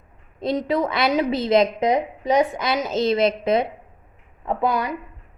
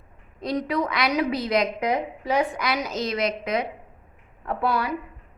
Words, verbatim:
into n b vector plus n a vector upon